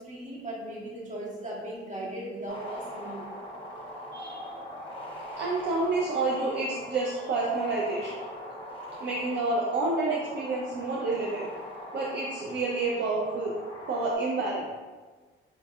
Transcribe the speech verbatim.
freely, but maybe the choices are being guided without us knowing. And companies argue it's just personalization, making our online experience more relevant, but it's really a powerful power imbalance.